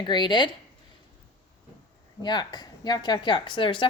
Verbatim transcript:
Integrated. Yuck, yuck, yuck, yuck. So there's